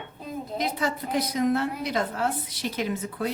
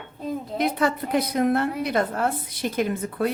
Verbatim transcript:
Bir tatlı kaşığından biraz az şekerimizi koyuyoruz.